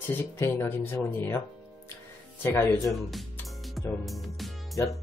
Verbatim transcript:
지식 트레이너 김승훈이에요. 제가 요즘 좀 몇